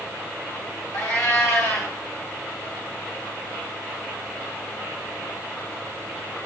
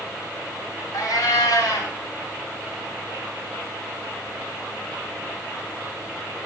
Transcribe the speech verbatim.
(no speech)